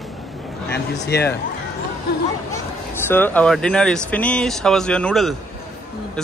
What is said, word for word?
and he's here. So our dinner is finished. How was your noodle? Mm.